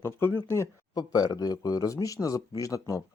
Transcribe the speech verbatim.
Кнопка вимкнення попереду якої розміщена запобіжна кнопка.